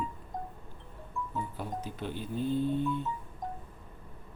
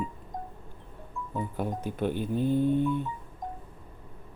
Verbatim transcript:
Nah, kalau tipe ini